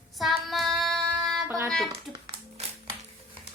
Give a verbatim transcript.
sama pengaduk. pengaduk.